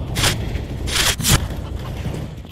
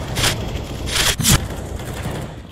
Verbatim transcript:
(no speech)